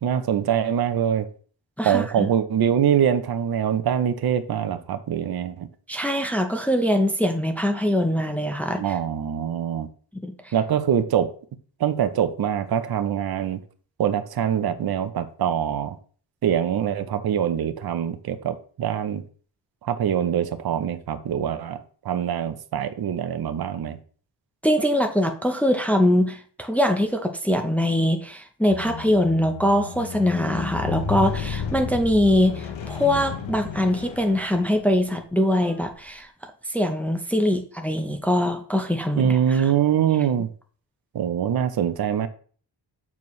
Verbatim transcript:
น่าสนใจมากเลยของของคุณบิวนี่เรียนทางแนวด้านนิเทศมาเหรอครับหรือยังไงฮะใช่ค่ะก็คือเรียนเสียงในภาพยนตร์มาเลยค่ะอ๋อแล้วก็คือจบตั้งแต่จบมาก็ทำงานโปรดักชันแบบแนวตัดต่อเสียงในภาพยนตร์หรือทำเกี่ยวกับด้านภาพยนตร์โดยเฉพาะไหมครับหรือว่าทำแนวสายอื่นอะไรมาบ้างไหมจริงๆหลักๆก็คือทำทุกอย่างที่เกี่ยวกับเสียงในในภาพยนตร์แล้วก็โฆษณาค่ะแล้วก็มันจะมีพวกบางอันที่เป็นทำให้บริษัทด้วยแบบเอ่อเสียงซิริอะไรอย่างนี้ก็ก็เคยทำเหอืมือนกันค่ะมโหน่าสนใจมาก